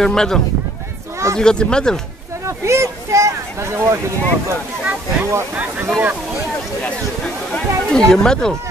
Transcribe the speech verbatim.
Your medal. Have you got the medal? Doesn't work anymore. Doesn't work. Doesn't work. Your medal.